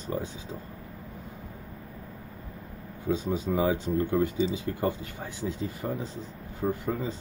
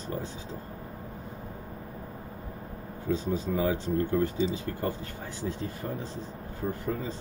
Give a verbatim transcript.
Das weiß ich doch. Christmas Night, zum Glück habe ich den nicht gekauft. Ich weiß nicht, die Furnace ist, für Furnace